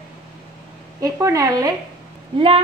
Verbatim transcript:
e ponerle la